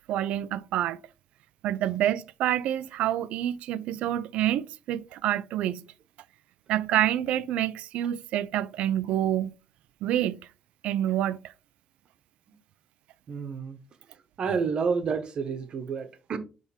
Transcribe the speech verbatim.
falling apart. But the best part is how each episode ends with a twist. The kind that makes you sit up and go, wait, and what? Hmm. I love that series to do it.